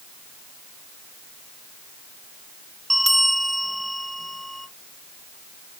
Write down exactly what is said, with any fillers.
(no speech)